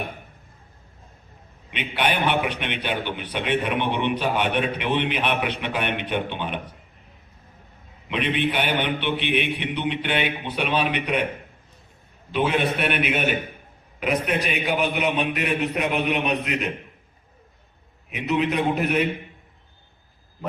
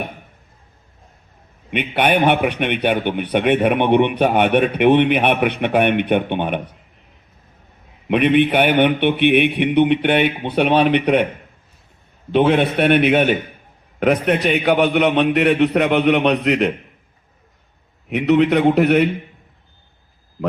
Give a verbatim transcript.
मी कायम हा प्रश्न विचारतो, मी सगळे धर्मगुरूंचा आदर ठेवून मी हा प्रश्न कायम विचारतो महाराज. म्हणजे मी काय म्हणतो की एक हिंदू मित्र आहे, एक मुसलमान मित्र आहे, दोघे रस्त्याने निघाले. रस्त्याच्या एका बाजूला मंदिर आहे, दुसऱ्या बाजूला मस्जिद आहे. हिंदू मित्र कुठे जाईल?